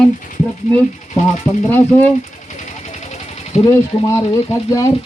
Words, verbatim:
प्रथमेश पंद्रह सौ, सुरेश कुमार एक हजार,